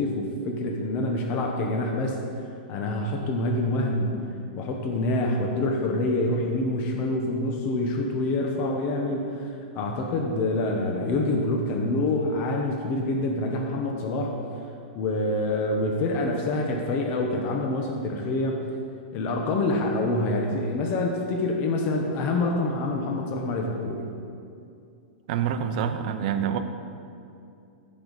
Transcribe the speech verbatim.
فكره ان انا مش هلعب كجناح بس، انا هحطه مهاجم وهمي واحطه جناح واديله الحريه يروح يمين وشمال وفي النص ويشوط ويرفع ويعمل. اعتقد لا لا لا يورجن كلوب كان له عامل كبير جدا في نجاح محمد صلاح، والفرقه نفسها كانت فايقه وكانت عامله مواسم تاريخيه. الارقام اللي حققوها يعني مثلا تفتكر ايه مثلا اهم رقم عمل محمد صلاح مع ليفربول؟ اهم رقم صلاح يعني